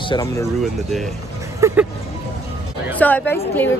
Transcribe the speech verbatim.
Said I'm gonna ruin the day. So basically we've